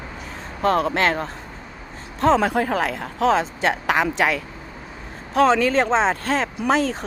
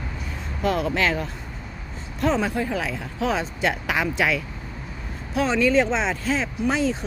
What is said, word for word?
พ่อกับแม่ก็พ่อไม่ค่อยเท่าไหร่ค่ะพ่อจะตามใจพ่อนี่เรียกว่าแทบไม่เคย